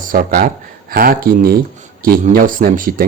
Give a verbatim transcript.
सरकार ha kini ki nyau snam shiteng